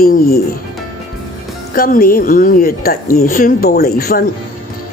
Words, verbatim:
健兒今年五月突然宣布離婚，